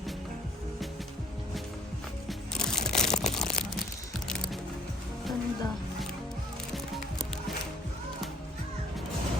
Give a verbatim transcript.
Ganda.